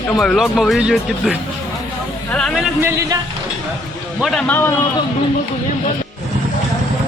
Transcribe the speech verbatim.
તમારે વ્લોગમાં વિડિયો જ કીધું. અમે નથી મેળ લીધા મોટા માવાનો હતો ડુંગો તો એમ બોલ.